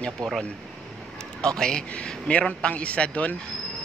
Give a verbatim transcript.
niya po ron. Okay, meron pang isa doon